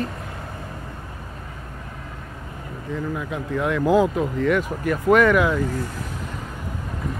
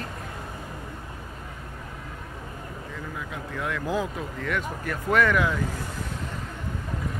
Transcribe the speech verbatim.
Tiene una cantidad de motos y eso aquí afuera y